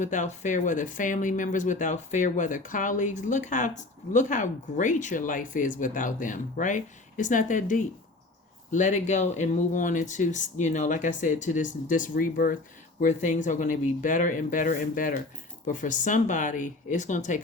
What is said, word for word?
without fair weather family members, without fair weather colleagues. Look how look how great your life is without them, right? It's not that deep. Let it go and move on into, you know, like I said, to this this rebirth where things are going to be better and better and better. But for somebody, it's going to take